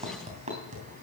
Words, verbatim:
(no speech)